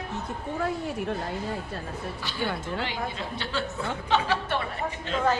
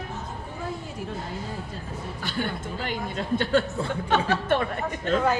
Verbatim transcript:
이게 꼬라이에 이런 라인이 있지 않았어요? 디피 라인이랑? 라인이랑 줄 알았어. 또라이.